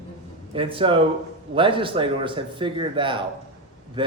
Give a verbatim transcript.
And so legislators have figured out